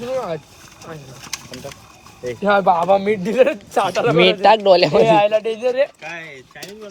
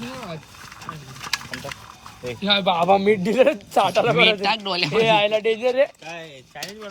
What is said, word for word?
बाबा मीठ दिलं मीठ टाक डोल्या डेंजर रे काय